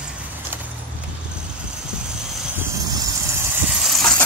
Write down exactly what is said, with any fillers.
(no speech)